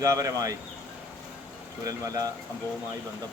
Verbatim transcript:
ാപരമായി ചൂരൽമല സംഭവവുമായി ബന്ധപ്പെട്ട്